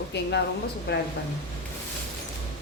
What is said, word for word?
ஓகேங்களா, ரொம்ப சூப்பராக இருப்பாங்க.